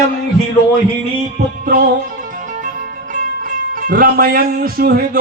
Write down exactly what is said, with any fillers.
हि रोहिणी पुत्रो रमयन् सुहृदो